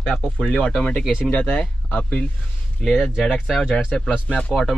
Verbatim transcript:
पे आपको fully automatic AC मिल जाता है। आप ले जेड एक्स है और जेड एक्स प्लस में आपको ऑटोमेटिक